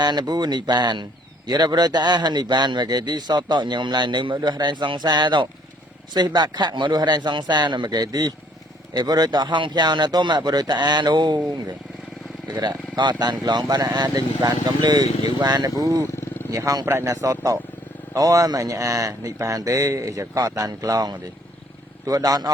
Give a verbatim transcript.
bu nipan, giờ bây ta han nipan mà cái đi so tọ nhom lại nếu mà đưa ra song xa đâu, xây bạc khác mà đưa ra song xa là mà cái đi, để bây ta hong phèo là tôi mà bây ta đâu, cái đó có tàn lòng ba na đình nipan cấm lư, nhiều ban bu, nhiều hong phải là so tọ, ô mà nhà nipan thế giờ có tàn lòng thì tua đón